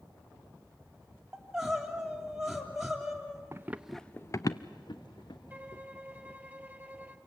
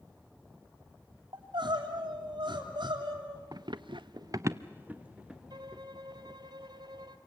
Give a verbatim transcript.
(no speech)